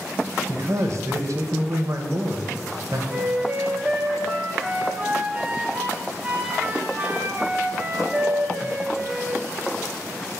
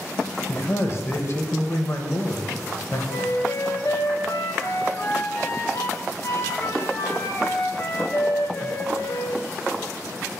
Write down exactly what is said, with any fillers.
Because they've taken away my Lord.